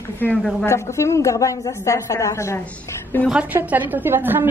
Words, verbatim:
כפכפים עם גרביים. כפכפים עם גרביים זה הסטייל חדש. במיוחד כשאת שאלים אותי בעצמם